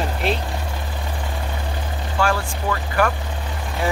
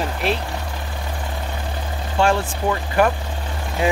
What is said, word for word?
An eight Pilot Sport Cup.